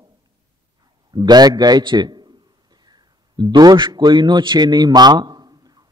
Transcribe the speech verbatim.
ગાયક ગાય છે, દોષ કોઈનો છે નહીં માં,